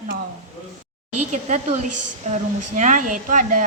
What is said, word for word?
nol. Jadi kita tulis uh, rumusnya, yaitu ada